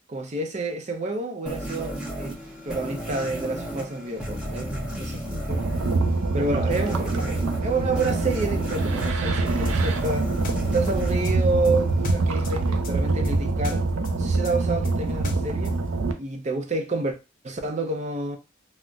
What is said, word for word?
Como si ese, ese huevo hubiera sido el protagonista de, de la sofás de un videojuego. Pero bueno, es, es una buena serie de cosas. Si estás aburrido, de repente criticar, si se te ha usado que terminas la serie y te gusta ir conversando como